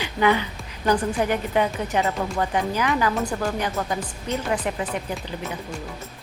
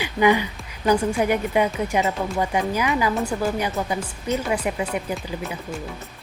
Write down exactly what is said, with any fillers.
Nah, langsung saja kita ke cara pembuatannya. Namun sebelumnya aku akan spill resep-resepnya terlebih dahulu.